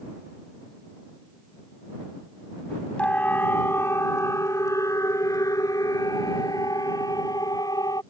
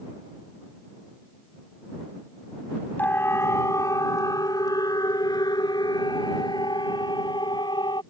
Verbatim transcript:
(no speech)